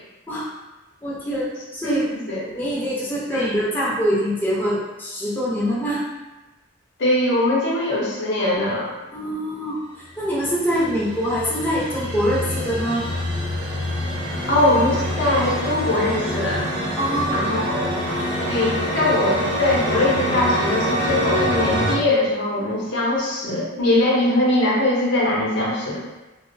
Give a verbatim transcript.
哇，我天，所以对，你已经就是跟你的丈夫已经结婚十多年了吗？对，我们结婚有十年了。哦，那你们是在美国还是在中国认识的呢？哦，我们是在中国认识的，然哦，后对，在我在国内读大学的时候，最后一年毕业的时候我们相识。你呢？你和你男朋友是在哪里相识的？